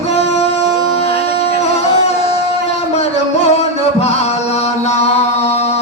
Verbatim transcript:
আমার মন ভালো না।